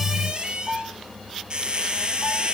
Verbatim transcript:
(no speech)